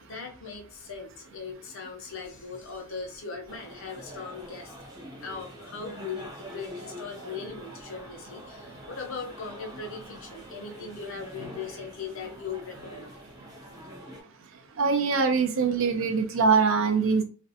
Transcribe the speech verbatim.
That makes sense. It sounds like both authors you admire have a strong grasp of how to blend historical elements shamelessly. What about contemporary fiction? Anything you have read recently that you would recommend? I uh, recently read Clara and the